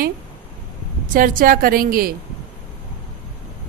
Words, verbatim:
चर्चा करेंगे।